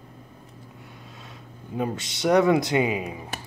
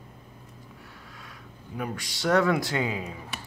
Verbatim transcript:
Number seventeen.